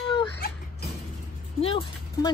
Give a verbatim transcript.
No, come on.